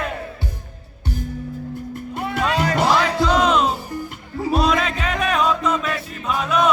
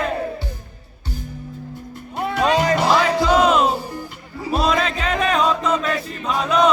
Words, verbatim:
হয়তো মরে গেলে হতো বেশি ভালো।